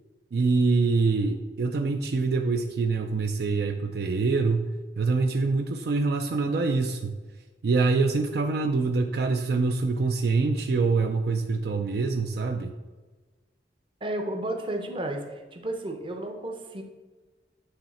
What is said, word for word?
E eu também tive, depois que, né, eu comecei a ir pro terreiro, eu também tive muito sonho relacionado a isso. E aí eu sempre ficava na dúvida, cara, isso é meu subconsciente ou é uma coisa espiritual mesmo, sabe? É, eu boto fé demais. Tipo assim, eu não consigo.